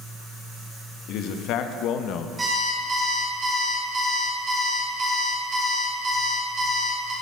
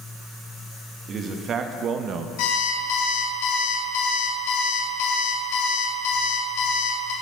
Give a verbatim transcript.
It is a fact well known